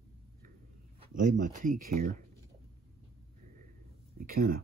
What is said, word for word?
lay my tank here and kind of